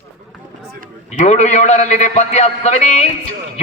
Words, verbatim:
ಏಳು ಏಳರಲ್ಲಿದೆ ಪಂದ್ಯ ಸವನಿ.